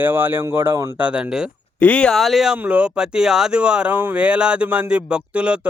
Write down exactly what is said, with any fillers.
దేవాలయం కూడా ఉంటుందండి. ఈ ఆలయంలో ప్రతి ఆదివారం వేలాది మంది భక్తులతో